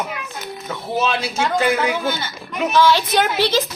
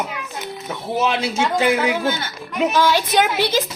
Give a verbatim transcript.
Nakuha ng kita yung rigo. Oh, it's your biggest